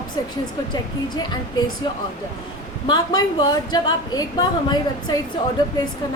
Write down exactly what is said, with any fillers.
Sections को check कीजिए and place your order. Mark my word, जब आप एक बार हमारी वेबसाइट से ऑर्डर प्लेस करना